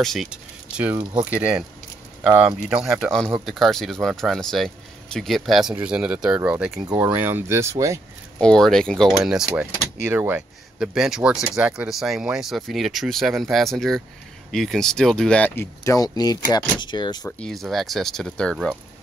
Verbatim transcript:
seat to hook it in. Um, you don't have to unhook the car seat is what I'm trying to say to get passengers into the third row. They can go around this way or they can go in this way. Either way. The bench works exactly the same way, so if you need a true seven passenger, you can still do that. You don't need captain's chairs for ease of access to the third row.